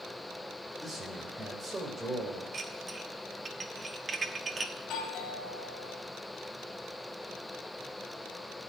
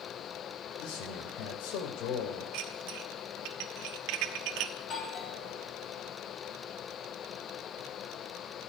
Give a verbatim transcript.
This one, yeah, it's so adorable.